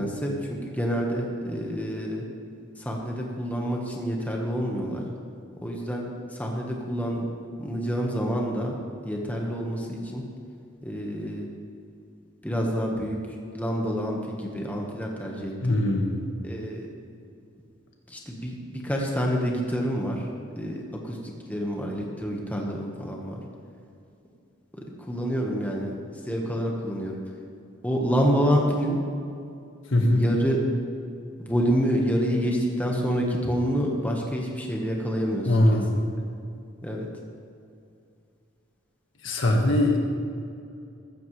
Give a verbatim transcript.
Çünkü genelde e, sahnede kullanmak için yeterli olmuyorlar. O yüzden sahnede kullanacağım zaman da yeterli olması için e, biraz daha büyük lambalı amfi gibi amfiler tercih ettim. Hı hı. E, işte bir, birkaç tane de gitarım var. E, akustik gitarım var, elektro gitarlarım falan var. Kullanıyorum yani, zevk alarak kullanıyorum. O lambalı amfinin yarı volümü, yarıyı geçtikten sonraki tonunu başka hiçbir şeyle yakalayamıyorsun Aa. kesinlikle. Evet. Sahne